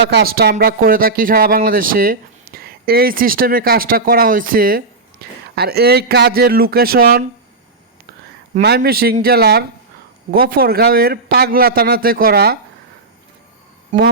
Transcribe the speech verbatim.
কাজটা আমরা করে থাকি সারা বাংলাদেশে। এই সিস্টেমে কাজটা করা হয়েছে। আর এই কাজের লোকেশন ময়মনসিংহ জেলার গফরগাঁওয়ের পাগলা থানাতে করা।